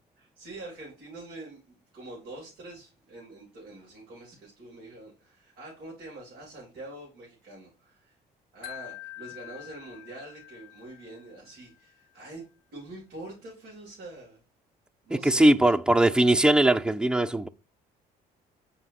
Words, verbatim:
Sí, argentinos, me, como dos, tres, en, en, en los cinco meses que estuve me dijeron, ah, ¿cómo te llamas? Ah, Santiago, mexicano. Ah, los ganamos en el mundial, de que muy bien, así. Ay, no me importa, pues, o sea... Es No que sé. sí, por, por definición el argentino es un